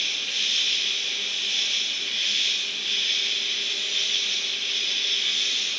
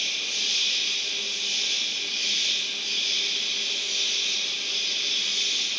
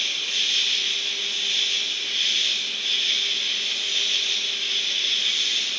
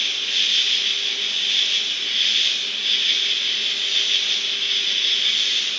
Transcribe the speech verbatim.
(no speech)